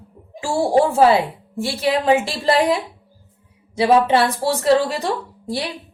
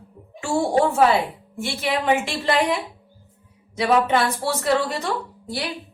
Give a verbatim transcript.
to और Y, ये क्या है, मल्टीप्लाई है, जब आप ट्रांसपोज करोगे तो ये